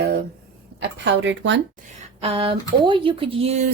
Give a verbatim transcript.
a, a powdered one, um, or you could use